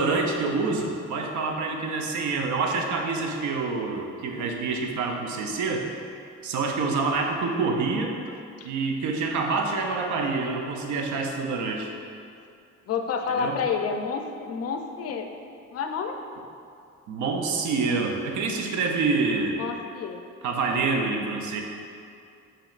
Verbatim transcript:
Restaurante que eu uso, pode falar para ele que não é sem erro. Eu acho as camisas que eu, que, as minhas que ficaram com C C, são as que eu usava na época que eu corria e que eu tinha acabado de chegar em Guarapari, eu não consegui achar esse desodorante. Vou falar para ele, é Monsieur, não é nome? Monsieur, é que nem se escreve Monsieur. Cavaleiro em francês.